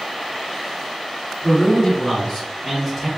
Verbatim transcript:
The ruined blouse and